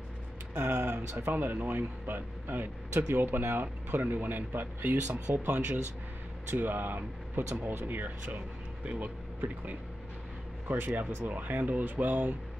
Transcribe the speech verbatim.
Um, so I found that annoying, but I took the old one out, put a new one in, but I used some hole punches to um, put some holes in here, so they look pretty clean. Of course, you have this little handle as well